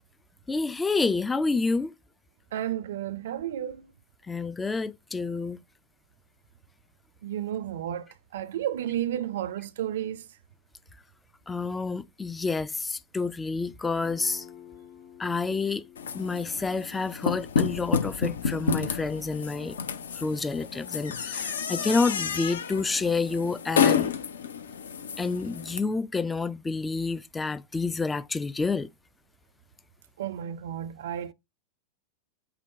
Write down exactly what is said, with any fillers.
Hey, hey, how are you? I'm good. How are you? I'm good too. You know what? Uh, do you believe in horror stories? Um, yes, totally, because I myself have heard a lot of it from my friends and my close relatives, and I cannot wait to share you and and you cannot believe that these were actually real. Oh my god, I